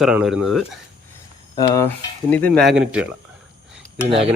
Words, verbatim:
ഇത്രയാണ് വരുന്നത്. പിന്നെ ഇത് മാഗ്നറ്റുകളാണ്. ഇത് മാഗ്നറ്റ്